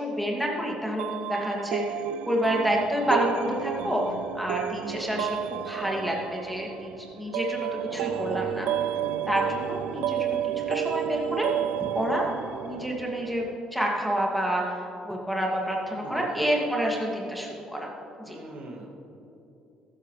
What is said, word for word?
বের না করি তাহলে কিন্তু দেখা যাচ্ছে পরিবারের দায়িত্বই পালন করতে থাকবো। আর দিন শেষে আসলে খুব ভারী লাগবে যে নিজ নিজের জন্য তো কিছুই করলাম না। তার জন্য নিজের জন্য কিছুটা সময় বের করে পড়া, নিজের জন্য এই যে চা খাওয়া বা বই পড়া বা প্রার্থনা করা, এরপরে আসলে দিনটা শুরু করা। জি।